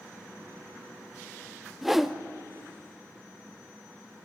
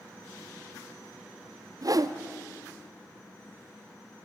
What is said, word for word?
(no speech)